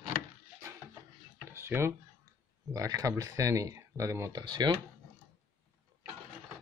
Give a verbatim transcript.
وضع الكابل الثاني للاليمونطاسيون.